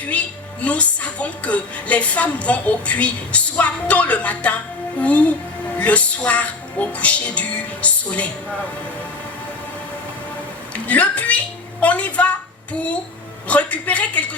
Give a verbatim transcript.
puits, nous savons que les femmes vont au puits soit tôt le matin ou le soir au coucher du soleil. Le puits, on y va pour récupérer quelque